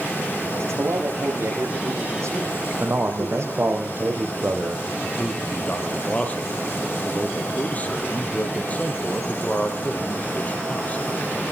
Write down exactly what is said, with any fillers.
Kanan, the men following told his brother, please to be Doctor Blossom. The local police surgeon directed Sunthorpe to our equipment as quick as possible.